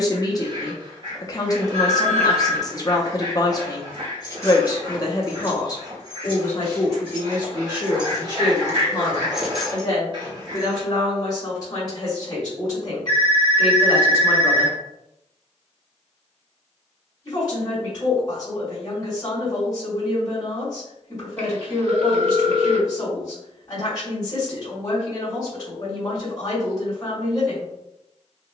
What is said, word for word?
immediately, accounting for my sudden absence as Ralph had advised me, wrote, with a heavy heart, all that I thought would be most reassuring and cheer the little parlour; and then, without allowing myself time to hesitate or to think, gave the letter to my brother. "You've often heard me talk, Basil, of a younger son of old Sir William Bernard's, who preferred a cure of bodies to a cure of souls, and actually insisted on working in a hospital when he might have idled in a family living."